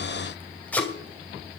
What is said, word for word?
(no speech)